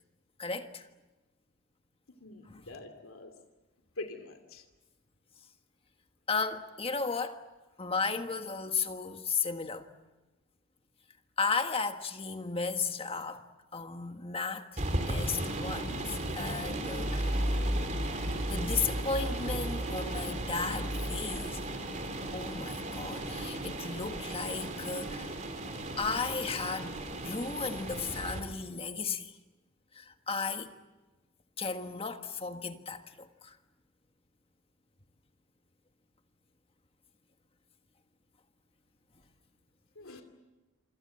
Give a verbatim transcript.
Correct? Hmm, that was pretty much. Um, you know what? Mine was also similar. I actually messed up a math test once, and uh, the disappointment on my dad's face, oh my god, it looked like uh, I had ruined the family legacy. I cannot forget that look.